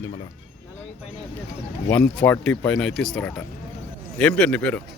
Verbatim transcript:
మన one forty పైన అయితే ఇస్తారట. ఏం పేరు నీ పేరు?